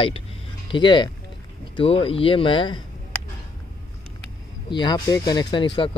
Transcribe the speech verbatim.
Right, ठीक है। तो ये मैं यहाँ पे कनेक्शन इसका